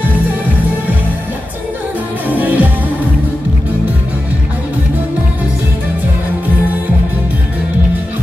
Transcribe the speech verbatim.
(no speech)